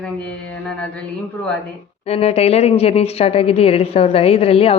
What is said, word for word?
ನನಗೆ ನಾನು ಅದರಲ್ಲಿ ಇಂಪ್ರೂವ್ ಆದೆ. ನನ್ನ ಟೈಲರಿಂಗ್ ಜರ್ನಿ ಸ್ಟಾರ್ಟ್ ಆಗಿದ್ದು ಎರಡು ಸಾವಿರದ ಐದರಲ್ಲಿ.